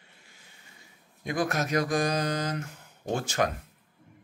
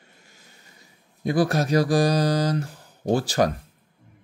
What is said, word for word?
이거 가격은 오천.